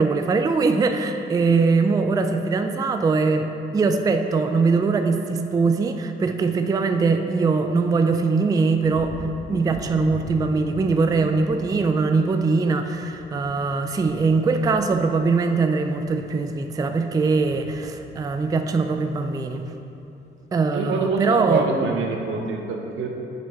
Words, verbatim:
vuole fare lui, e mo ora si è fidanzato e io aspetto, non vedo l'ora che si sposi perché effettivamente io non voglio figli miei, però mi piacciono molto i bambini, quindi vorrei un nipotino, una nipotina, uh, sì, e in quel caso probabilmente andrei molto di più in Svizzera perché uh, mi piacciono proprio i bambini. Uh, però